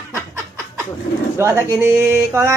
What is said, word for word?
Doa ta kini ko nga